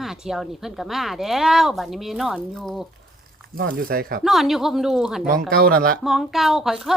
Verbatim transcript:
มาเที่ยวนี่เพิ่นก็มาแล้วบัดนี้มีนอนอยู่นอนอยู่ไสครับนอนอยู่ผมดูหั่นมองเก่านั่นล่ะมองเก่าค่อย